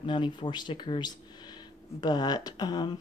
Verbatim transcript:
ninety-four stickers, but um,